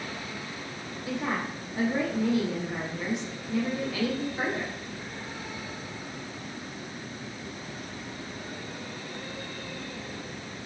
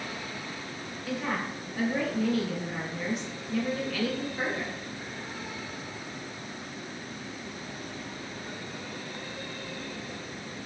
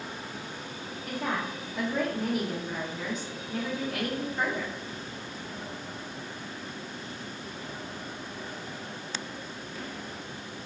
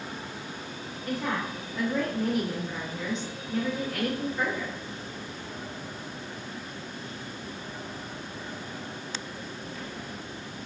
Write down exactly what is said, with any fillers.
In fact, a great many young gardeners never do anything further.